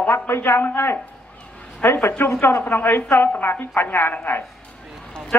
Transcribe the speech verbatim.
วัดไปยังนั่งไอ้ให้ประชุมเจ้าในพนังไอ้เจ้าสมาธิปัญญานั่งไอ้